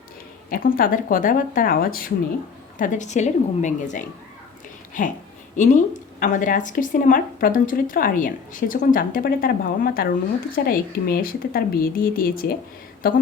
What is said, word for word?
এখন তাদের কথাবার্তার আওয়াজ শুনে তাদের ছেলের ঘুম ভেঙে যায়। হ্যাঁ, ইনি আমাদের আজকের সিনেমার প্রধান চরিত্র আরিয়ান। সে যখন জানতে পারে তার বাবা মা তার অনুমতি ছাড়া একটি মেয়ের সাথে তার বিয়ে দিয়ে দিয়েছে, তখন